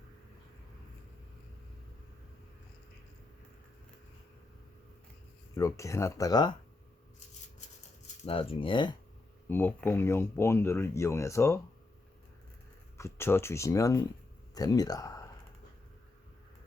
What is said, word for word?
이렇게 해놨다가 나중에 목공용 본드를 이용해서 붙여 주시면 됩니다.